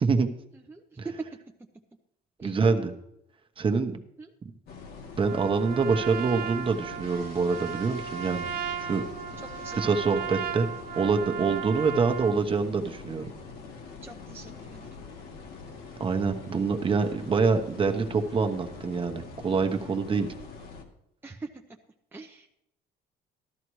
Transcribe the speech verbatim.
Hı hı. Güzeldi. Senin Hı. ben alanında başarılı olduğunu da düşünüyorum bu arada, biliyor musun? Yani şu Çok kısa teşekkür ederim. sohbette ola- olduğunu ve daha da olacağını da düşünüyorum. Çok teşekkür ederim. Aynen. Bunu yani bayağı derli toplu anlattın yani. Kolay bir konu değil.